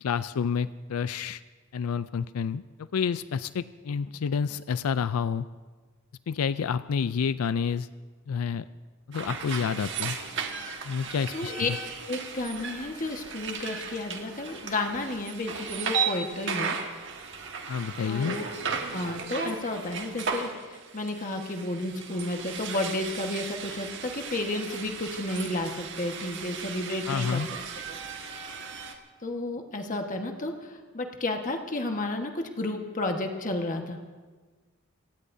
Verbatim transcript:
Classroom में crush, annual function या कोई स्पेसिफिक इंसिडेंस ऐसा रहा हो, इसमें क्या है कि आपने ये गाने जो हैं मतलब आपको याद आते हैं? उनमें क्या नहीं, स्पेशल एक है? एक गाना है जो स्कूल क्रश की याद दिलाता है, गाना नहीं है बेसिकली वो पोएट्री है। हाँ, बताइए। और हाँ, तो ऐसा होता है जैसे मैंने कहा कि बोर्डिंग स्कूल में थे तो बर्थडेज का भी ऐसा कुछ होता था कि पेरेंट्स भी कुछ नहीं ला सकते, चीज़ें सेलिब्रेट हाँ, नहीं कर हाँ। सकते। तो ऐसा होता है ना, तो बट क्या था कि हमारा ना कुछ ग्रुप प्रोजेक्ट चल रहा था।